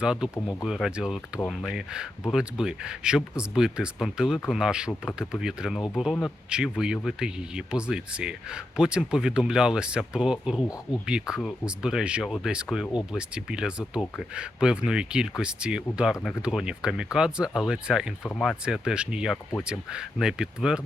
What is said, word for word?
за допомогою радіоелектронної боротьби, щоб збити з пантелику нашу протиповітряну оборону чи виявити її позиції. Потім повідомлялося про рух у бік узбережжя Одеської області біля затоки певної кількості ударних дронів камікадзе, але ця інформація теж ніяк потім не підтвердилася.